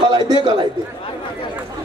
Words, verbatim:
गलाइदिए गलाइदिए